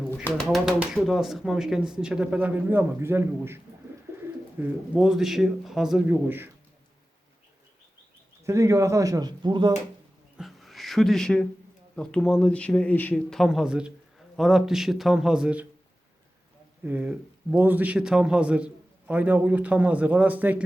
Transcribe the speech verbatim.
Kuş. Yani havada uçuyor, daha sıkmamış, kendisini içeride pedah vermiyor ama güzel bir kuş. Ee, boz dişi, hazır bir kuş. Dediğim gibi arkadaşlar, burada şu dişi, bak, dumanlı dişi ve eşi tam hazır. Arap dişi tam hazır. Ee, boz dişi tam hazır. Ayna kuyruk tam hazır. Kara sinekli